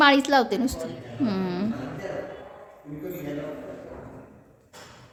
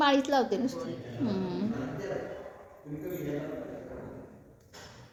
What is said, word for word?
पाळीच लावते नुसतं.